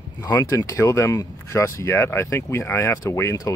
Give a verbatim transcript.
hunt and kill them just yet. I think we I have to wait until